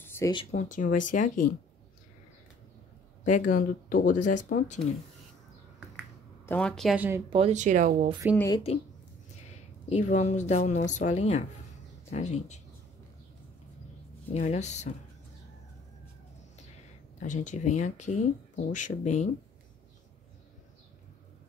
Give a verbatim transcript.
sexto pontinho vai ser aqui. Pegando todas as pontinhas. Então, aqui a gente pode tirar o alfinete e vamos dar o nosso alinhavo, tá, gente? E olha só. A gente vem aqui, puxa bem.